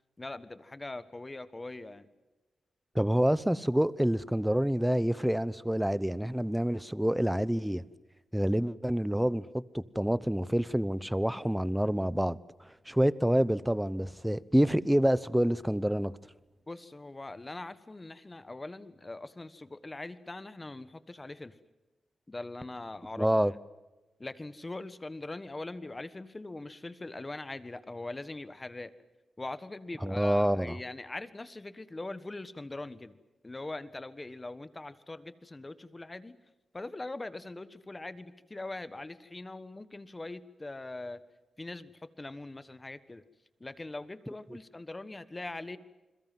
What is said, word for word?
لا لا، بتبقى حاجة قوية قوية يعني. طب هو اصلا السجق الاسكندراني ده يفرق عن السجق العادي؟ يعني احنا بنعمل السجق العادي غالبا اللي هو بنحطه بطماطم وفلفل ونشوحهم على النار مع بعض، شوية توابل طبعا، بس بيفرق ايه بقى السجق الاسكندراني اكتر؟ بص، هو اللي انا عارفه ان احنا اولا آه، اصلا السجق العادي بتاعنا احنا ما بنحطش عليه فلفل. ده اللي انا اعرفه يعني. اه. لكن السجق الاسكندراني اولا بيبقى عليه فلفل، ومش فلفل الوان عادي، لا هو لازم يبقى حراق. واعتقد بيبقى اه. يعني عارف نفس فكره اللي هو الفول الاسكندراني كده. اللي هو انت لو جاي لو انت على الفطار جبت سندوتش فول عادي، فده في الاغلب هيبقى سندوتش فول عادي، بالكتير قوي هيبقى عليه طحينه وممكن شويه آه، في ناس بتحط ليمون مثلا، حاجات كده. لكن لو جبت بقى فول اسكندراني هتلاقي عليه